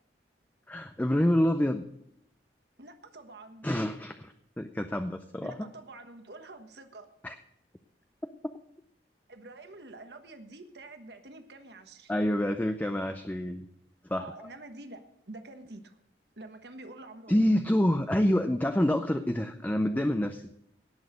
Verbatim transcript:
ابراهيم الابيض. لا طبعا. كانت هبه لا الصراحه. طبعا، وبتقولها بثقة. ابراهيم ال- الابيض دي بتاعت بعتني بكام يا عشري. ايوه بيعتبر كام عشري. صح. انما دي لا، ده كان تيتو لما كان بيقول لعمرو اديب. تيتو، ايوه انت عارف ان ده اكتر، ايه ده، انا متضايق من نفسي.